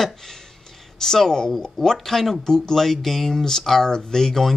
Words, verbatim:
So, what kind of bootleg games are they going